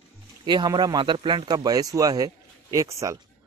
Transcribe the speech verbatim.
ये हमारा mother plant का बयस हुआ है एक साल।